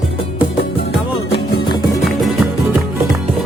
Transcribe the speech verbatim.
(no speech)